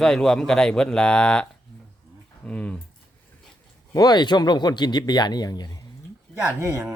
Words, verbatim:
ได้รวมก็ได้เบิดละอืมโอ้ยชมรมคนกินดิบไปย่านนี่อย่างเงี้ยย่านนี่อย่าง